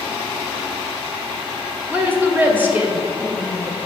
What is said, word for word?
Where's the redskin?